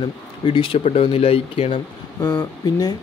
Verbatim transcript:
Video ഇഷ്ടപ്പെട്ട ഒന്ന് like ചെയ്യണം. പിന്നെ